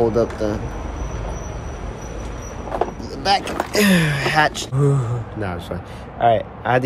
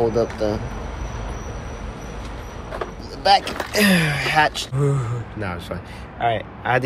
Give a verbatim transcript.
Hold up the, the back hatch. Nah, it's fine. All right, I